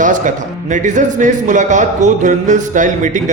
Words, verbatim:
कथा। नेटिजन्स ने इस मुलाकात को धुरंधर स्टाइल मीटिंग